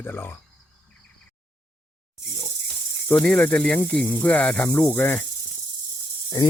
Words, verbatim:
จะรอตัวนี้เราจะเลี้ยงกิ่งเพื่อทำลูกนะอันนี้